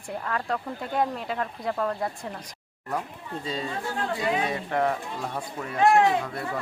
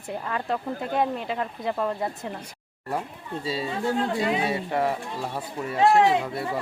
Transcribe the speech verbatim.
আর তখন থেকে আর মেয়েটাকে আর খুঁজে পাওয়া যাচ্ছে না। যে একটা লাহাজ পড়ে আছে, এভাবে